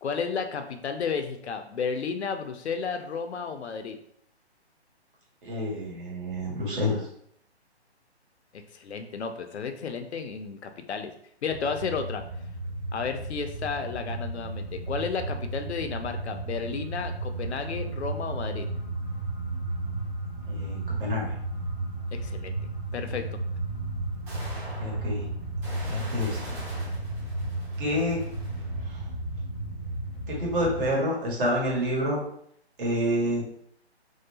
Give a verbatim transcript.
¿Cuál es la capital de Bélgica? ¿Berlina, Bruselas, Roma o Madrid? Eh, Bruselas. Excelente, no, pues estás excelente en, en capitales. Mira, te voy a hacer otra. A ver si esta la ganas nuevamente. ¿Cuál es la capital de Dinamarca? ¿Berlina, Copenhague, Roma o Madrid? Eh, Copenhague. Excelente, perfecto. Ok. Entonces, ¿qué, ¿qué tipo de perro estaba en el libro? Eh,